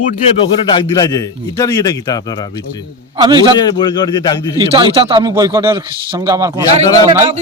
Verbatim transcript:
যে বকরে ডাক দিলা যে এটার এটা কিতা আপনারা ভিতরে আমি এটা বয়কট যে ডাক দিছি এটা এটা তো আমি বয়কটের সঙ্গে আমার কোনো নাই।